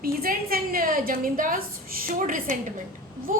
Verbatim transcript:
peasants and zamindars showed resentment, वो